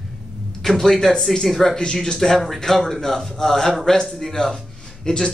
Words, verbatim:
complete that sixteenth rep because you just haven't recovered enough, uh, haven't rested enough. It just